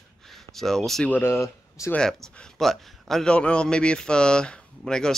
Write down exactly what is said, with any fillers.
So we'll see what uh we'll see what happens. But I don't know, maybe if uh when I go to